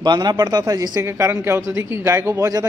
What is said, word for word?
बांधना पड़ता था, जिससे के कारण क्या होता थी कि गाय को बहुत ज़्यादा